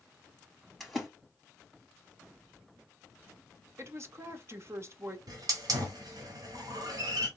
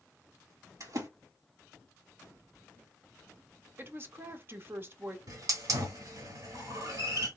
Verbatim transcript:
It was Kraft who first voiced